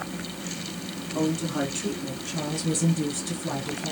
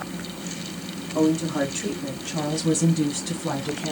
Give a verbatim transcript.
Owing to heart treatment, Charles was induced to fly to Canada.